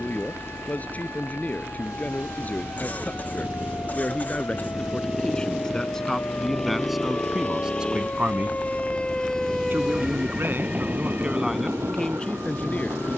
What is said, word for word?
New York, was chief engineer to General Izzard at Dunkirk, where he directed the fortifications that stopped the advance of Prevost's great army. Sir William McRae of North Carolina became chief engineer to